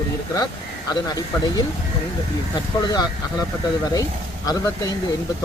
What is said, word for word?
கூறியிருக்கிறார். அதன் அடிப்படையில் தற்பொழுது அகலப்பட்டது வரை அறுபத்தைந்து எண்பத்தி